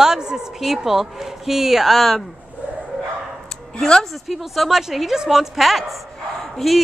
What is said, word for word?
loves his people. He um, he loves his people so much that he just wants pets. He